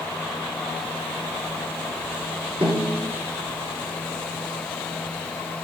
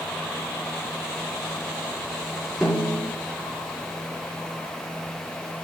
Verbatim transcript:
(no speech)